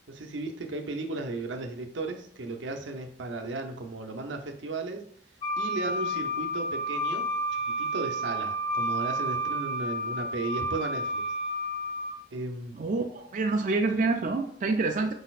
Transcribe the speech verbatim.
No sé si viste que hay películas de grandes directores que lo que hacen es para, le dan como lo mandan a festivales y le dan un circuito pequeño, chiquitito de sala, como hacen el estreno en una P y después va a Netflix. Eh, oh, mira, no sabía que hacían eso, ¿no? Está interesante.